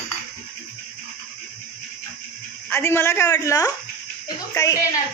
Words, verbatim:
आधी मला काय वाटलं काही